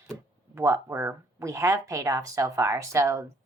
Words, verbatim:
what we're we have paid off so far. So